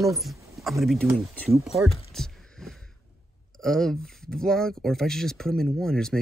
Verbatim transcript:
I don't know if I'm going to be doing two parts of the vlog, or if I should just put them in one and just make